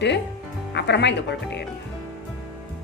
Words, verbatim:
அப்புறமா இந்த கொழுக்கட்டை